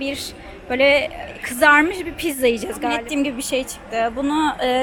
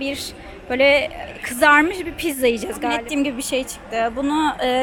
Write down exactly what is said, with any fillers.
bir böyle kızarmış bir pizza yiyeceğiz galiba. Ettiğim gibi bir şey çıktı. Bunu e,